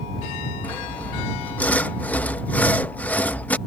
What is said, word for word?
(no speech)